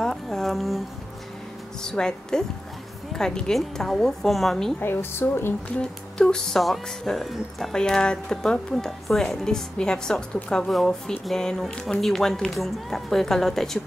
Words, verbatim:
um, sweater, cardigan, towel for mommy. I also include two socks. Uh, tak payah tebal pun tak apa, at least we have socks to cover our feet. Then only one tudung, tak apa kalau tak cukup.